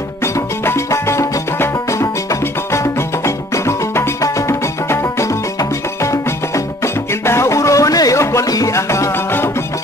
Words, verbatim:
inta urone yokol i aha